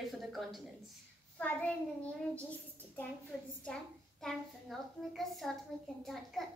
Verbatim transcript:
for the continents. Father, in the name of Jesus, to thank for this time, thank for North America, South America, Antarctica,